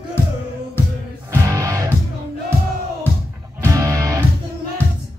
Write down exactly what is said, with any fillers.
(no speech)